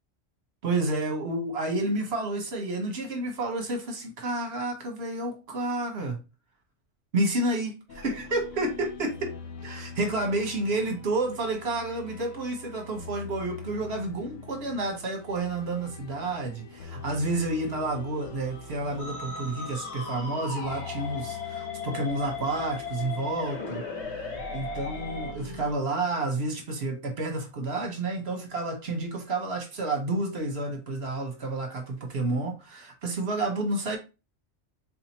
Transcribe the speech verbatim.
Pois é, o- aí ele me falou isso aí. Aí no dia que ele me falou isso aí, eu falei assim, caraca, velho, é o cara. Me ensina aí. Reclamei, xinguei ele todo, falei, caramba, então é por isso que você tá tão forte igual eu, porque eu jogava igual um condenado, saía correndo andando na cidade. Às vezes eu ia na lagoa, né, que tem a Lagoa da Pampulha, que é super famosa, e lá tinha uns, uns pokémons aquáticos em volta. Então eu ficava lá, às vezes, tipo assim, é perto da faculdade, né? Então eu ficava, tinha dia que eu ficava lá, tipo, sei lá, duas, três horas depois da aula, eu ficava lá catando Pokémon. Falei assim, o vagabundo não sai.